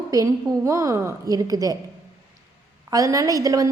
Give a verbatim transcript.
பெண் பூவும் இருக்குது. அதனால் இதில் வந்து